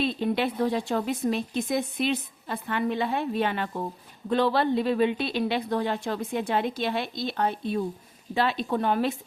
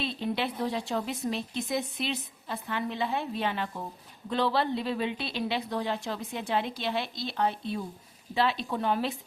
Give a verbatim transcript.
Index दो हज़ार चौबीस में किसे शीर्ष स्थान मिला है? वियना को। ग्लोबल लिवेबिलिटी इंडेक्स दो हज़ार चौबीस यह जारी किया है ई आई यू। The economics